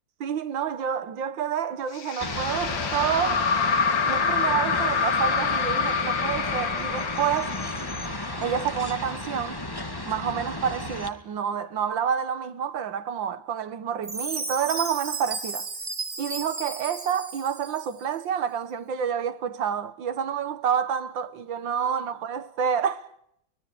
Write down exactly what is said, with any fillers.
Sí, no, yo, yo quedé, yo dije, no puede todo, es primera vez que me pasa algo así, yo dije, no puede ser. Y después ella sacó una canción más o menos parecida, no, de- no hablaba de lo mismo, pero era como con el mismo ritmito, era más o menos parecida. Y dijo que esa iba a ser la suplencia a la canción que yo ya había escuchado, y esa no me gustaba tanto, y yo no, no puede ser.